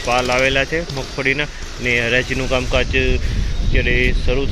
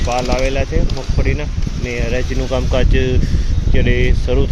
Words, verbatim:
પાલ આવેલા છે મગફળીના ને હરાજીનું કામકાજ જ્યારે શરૂ